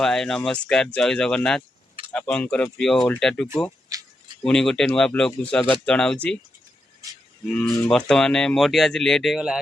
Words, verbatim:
हाय नमस्कार जय जगन्नाथ आपनकर प्रिय ओल्टाटू को पुणी गोटे नुआ ब्लॉग को स्वागत जनाऊँगी। बर्तमान मोटी आज लेट हो गला